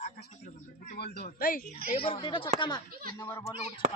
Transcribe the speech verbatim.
आकाश कत्र भाई ए बर तेरा छक्का मार तीन नंबर बॉल उठ